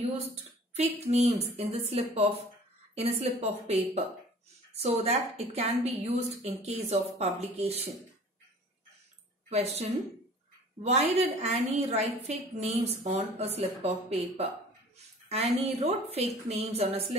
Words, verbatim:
used fake names in the slip of in a slip of paper so that it can be used in case of publication. Question: why did Annie write fake names on a slip of paper? Annie wrote fake names on a slip